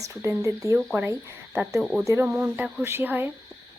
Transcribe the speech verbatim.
স্টুডেন্টদের দিয়েও করাই, তাতে ওদেরও মনটা খুশি হয়